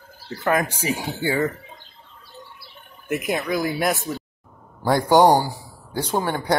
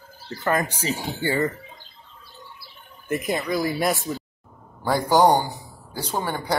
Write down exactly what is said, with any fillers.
the crime scene here. They can't really mess with my phone. This woman in Paris